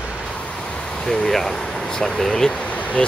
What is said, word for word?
Here we are, it's like early. There's